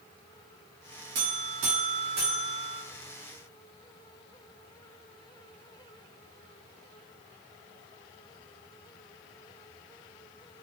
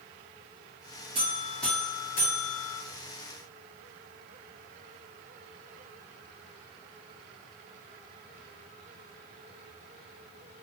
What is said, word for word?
(no speech)